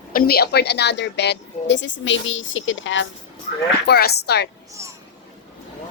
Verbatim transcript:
when we afford another bed, this is maybe she could have for a start.